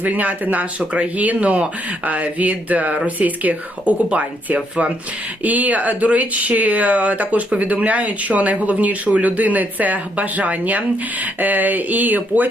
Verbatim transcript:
звільняти нашу країну від російських окупантів. І, до речі, також повідомляють, що найголовнішою людиною це бажання. І потім